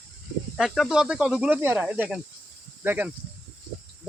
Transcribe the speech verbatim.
একটা দোয়াতে কতগুলো পেয়ারা দেখেন দেখেন